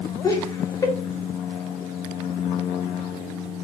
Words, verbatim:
(no speech)